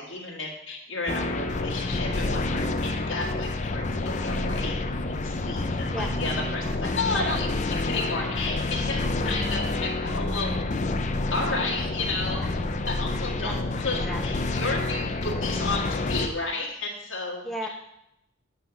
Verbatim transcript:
even if you're in a relationship and one person's being that way towards you, and sees that like the other person's like, oh, I don't use this anymore. It's just kind of like, oh, well, all right, you know, I also don't push your beliefs onto me, right? And so, yeah.